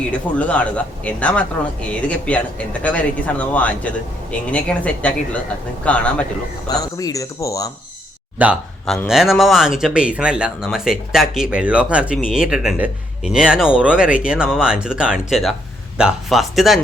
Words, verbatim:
Video full കാണുക. എന്നാൽ മാത്രമാണ് ഏത് കപ്പിയാണ്, എന്തൊക്കെ വെറൈറ്റീസ് ആണ് നമ്മൾ വാങ്ങിച്ചത്, എങ്ങനെയൊക്കെയാണ് സെറ്റ് ആക്കിയിട്ടുള്ളത് അത് നിങ്ങൾക്ക് കാണാൻ പറ്റുള്ളൂ. അപ്പോൾ നമുക്ക് വീഡിയോയിലേക്ക് പോവാം. ദാ അങ്ങനെ നമ്മൾ വാങ്ങിച്ച ബേസിനല്ല നമ്മൾ സെറ്റാക്കി വെള്ളമൊക്കെ നിറച്ച് മീൻ ഇട്ടിട്ടുണ്ട്. ഇനി ഞാൻ ഓരോ വെറൈറ്റിയും നമ്മൾ വാങ്ങിച്ചത് കാണിച്ചു തരാം. ദാ ഫസ്റ്റ് തന്നെ